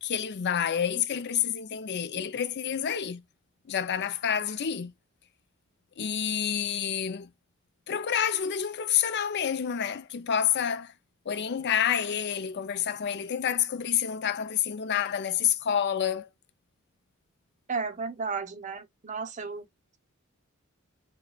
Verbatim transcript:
que ele vai, é isso que ele precisa entender. Ele precisa ir, já está na fase de ir. E procurar a ajuda de um profissional mesmo, né? Que possa orientar ele, conversar com ele, tentar descobrir se não está acontecendo nada nessa escola. É verdade, né? Nossa, eu